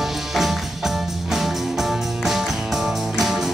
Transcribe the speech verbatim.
(no speech)